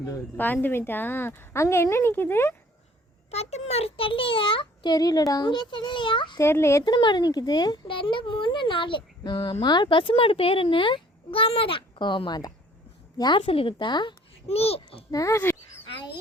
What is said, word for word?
பாந்து போயிட்டா. அங்க என்ன நிக்குது? பத்து மாடு தெரியலையா? தெரியலடா. தெரியலையா? தெரியல. எத்தனை மாடு நிக்குது? ரெண்டு மூணு நாலு. மாடு பசு மாடு பேர் என்ன? கோமாதா. கோமாதா. யார் சொல்லி கொடுத்தா? நீ. நான்